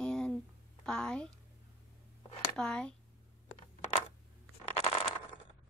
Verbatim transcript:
And bye. Bye.